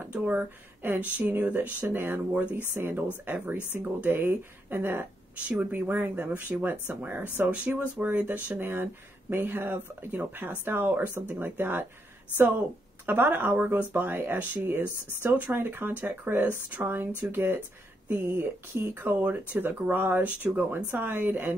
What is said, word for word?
door, and she knew that Shanann wore these sandals every single day and that she would be wearing them if she went somewhere. So she was worried that Shanann may have, you know, passed out or something like that. So about an hour goes by as she is still trying to contact Chris, trying to get the key code to the garage to go inside and